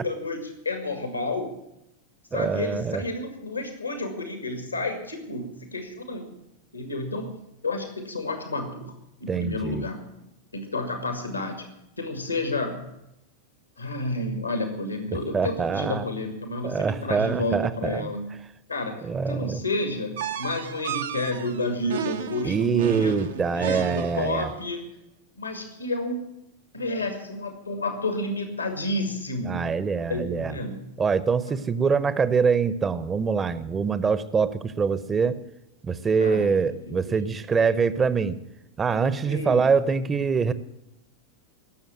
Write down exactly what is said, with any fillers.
Boa noite, é normal, sabe? Ele, sa- É, ele não, não responde ao Coringa, ele sai, tipo, se questionando, entendeu? Então, eu acho que tem que ser um ótimo ator, em primeiro entendi. lugar. Tem que ter uma capacidade, que não seja. Ai, olha a polêmica, eu, eu tento fugir da polêmica, mas eu sempre trago de volta para ela. Cara, que não seja mais um Henry Cavill da vida, um posto-it, Eita, é, um é, é. Rock, mas que é um péssimo ator, um ator limitadíssimo. Ah, ele é, Tá ele é. entendendo? Ó, então se segura na cadeira aí, então. Vamos lá, hein? Vou mandar os tópicos para você. Tá. Você, você descreve aí para mim. Ah, antes de falar, eu Sim. tenho que